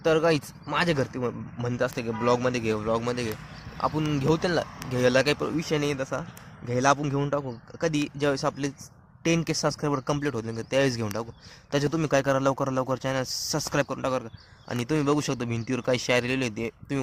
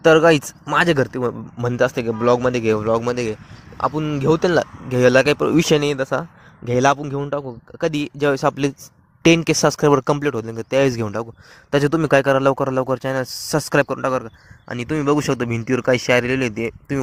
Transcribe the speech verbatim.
तर काहीच माझ्या घरते म्हणत असते की ब्लॉगमध्ये घे ब्लॉगमध्ये घे, आपण घेऊ त्यांना, घ्यायला काही विषय नाही तसा, घ्यायला आपण घेऊन टाकू. कधी ज्यावेळेस आपले टेन के सबस्क्रायबर कंप्लीट होते त्यावेळेस घेऊन टाकू. त्याचे तुम्ही काय करा, लवकर लवकर चॅनल सबस्क्राईब करून टाका. आणि तुम्ही बघू शकता भिंतीवर काही शायर लिहिले ते तुम्ही